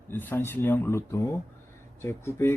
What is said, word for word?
산신령 로또 구백